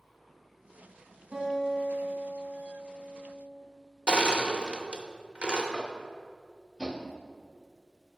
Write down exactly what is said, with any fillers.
(no speech)